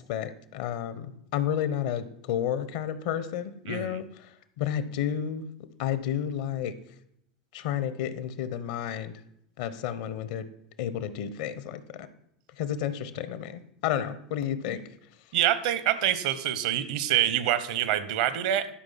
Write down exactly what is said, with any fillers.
aspect. Um, I'm really not a gore kind of person, you Mhm. know, but I do I do like trying to get into the mind of someone when they're able to do things like that because it's interesting to me. I don't know. What do you think? Yeah, I think I think so too. So you, you said you watching, you're like, do I do that?